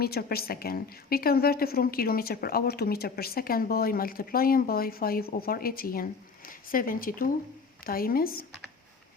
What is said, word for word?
meter per second. We convert from kilometer per hour to meter per second by multiplying by five over eighteen. seventy-two times